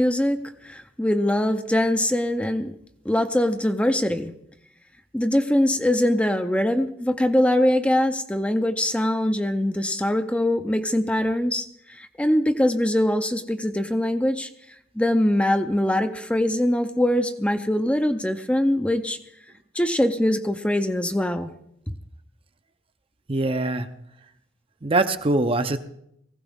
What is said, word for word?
music, we love dancing, and lots of diversity. The difference is in the rhythm vocabulary, I guess, the language sounds, and the historical mixing patterns. And because Brazil also speaks a different language, the mel- melodic phrasing of words might feel a little different, which just shapes musical phrasing as well. Yeah, that's cool. As a